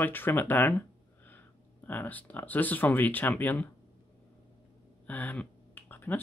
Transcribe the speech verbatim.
I trim it down. Uh, so this is from V Champion. Um,